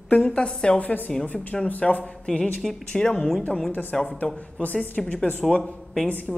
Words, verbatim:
tanta selfie assim, não fico tirando selfie. Tem gente que tira muita, muita selfie, então se você é esse tipo de pessoa, pense que